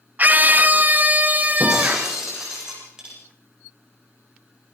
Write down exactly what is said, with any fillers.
(no speech)